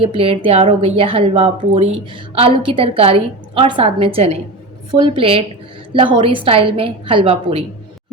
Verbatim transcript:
ये प्लेट तैयार हो गई है। हलवा, पूरी, आलू की तरकारी और साथ में चने। फुल प्लेट लाहौरी स्टाइल में हलवा पूरी।